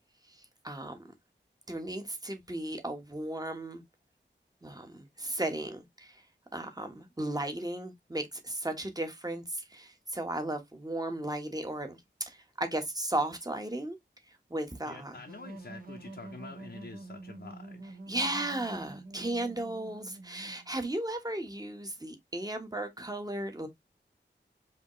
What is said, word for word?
Um, there needs to be a warm um, setting. Um, lighting makes such a difference. So I love warm lighting, or I guess soft lighting with, Yeah, uh, I know exactly what you're talking about, and it is such a vibe. yeah, candles. Have you ever used the amber colored